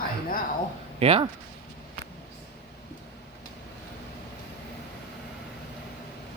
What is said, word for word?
now. Yeah.